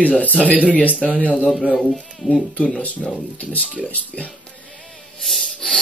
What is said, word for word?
Заве другия страни, але добро, у турно сме внутренски респија.